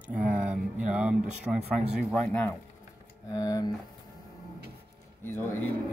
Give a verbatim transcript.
Um, you know, I'm destroying Frank Zoo right now. Um, he's all, he,